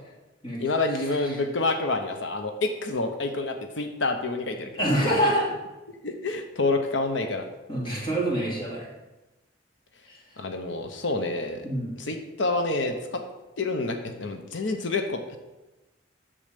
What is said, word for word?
いまだに自分ブックマークバーにはさ、あの X のアイコンがあって Twitter っていう風に書いてるけど登録変わんないから。うん、それでもいいしやね。あ、でもそうね、うん、Twitter はね、使ってるんだけど、でも全然つぶやくこと